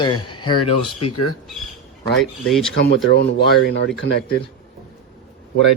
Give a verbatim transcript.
Their Heridos speaker, right? They each come with their own wiring already connected. What I